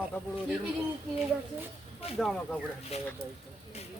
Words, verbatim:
জামা কাপড়